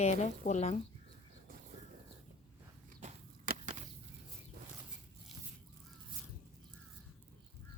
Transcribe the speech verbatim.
แก่แล้วปวดหลัง